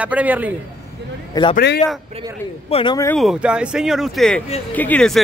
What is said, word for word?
La Premier League. ¿En la previa? Premier League. Bueno, me gusta. Señor, usted, ¿qué quiere ser?